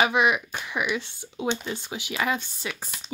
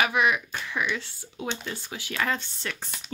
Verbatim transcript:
ever curse with this squishy. I have six